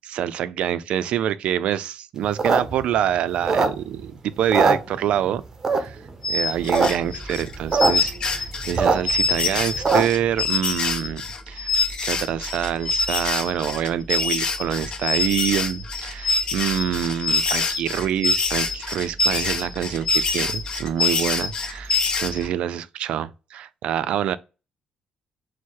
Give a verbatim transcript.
Salsa Gangster, sí, porque pues más que nada por la, la- el tipo de vida de Héctor Lavoe, era bien gangster, entonces esa salsita gangster, mm, ¿qué otra salsa? Bueno, obviamente Willy Colón está ahí, mm, Frankie Ruiz, Frankie Ruiz, ¿cuál es la canción que tiene? Muy buena, no sé si la has escuchado. Ah, ah, bueno,